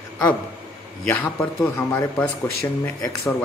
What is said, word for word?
अब यहाँ पर तो हमारे पास क्वेश्चन में x और y